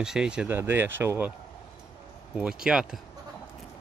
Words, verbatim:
Și aici, da, de așa o, o cheată.